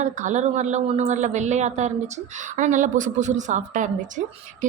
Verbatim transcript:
அது கலரும் வரல ஒன்றும் வரல, வெள்ளையாக தான் இருந்துச்சு. ஆனால் நல்லா பொசு பொசுன்னு சாஃப்டாக இருந்துச்சு.